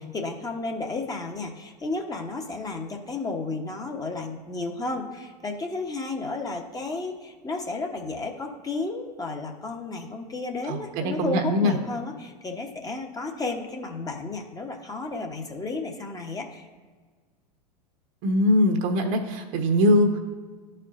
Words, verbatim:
thì bạn không nên để vào nha. Thứ nhất là nó sẽ làm cho cái mùi nó, gọi là, nhiều hơn. Và cái thứ hai nữa là cái nó sẽ rất là dễ có kiến, gọi là, con này con kia đến Ồ, á, cái này nó công thu hút nhận nhiều nha. hơn á, thì nó sẽ có thêm cái mầm bệnh nha, rất là khó để mà bạn xử lý về sau này á. Ừm, công nhận đấy. Bởi vì như